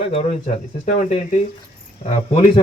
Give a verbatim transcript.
గౌరవించాలి. సిస్టమ్ అంటే ఏంటి? పోలీసు